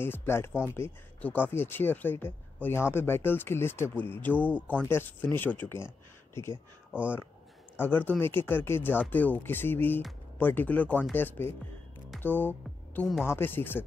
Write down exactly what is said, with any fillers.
इस प्लेटफॉर्म पे, तो काफ़ी अच्छी वेबसाइट है। और यहाँ पे बैटल्स की लिस्ट है पूरी, जो कॉन्टेस्ट फिनिश हो चुके हैं, ठीक है। और अगर तुम एक एक करके जाते हो किसी भी पर्टिकुलर कॉन्टेस्ट पे, तो तुम वहाँ पे सीख सकते हो।